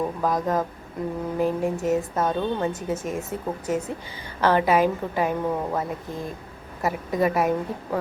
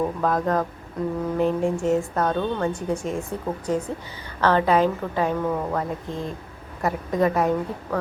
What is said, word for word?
బాగా మెయింటైన్ చేస్తారు, మంచిగా చేసి కుక్ చేసి టైం టు టైం వాళ్ళకి కరెక్ట్గా టైంకి